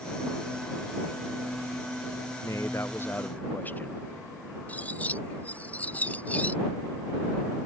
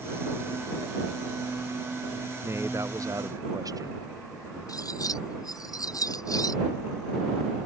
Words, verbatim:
Nay, that was out of the question.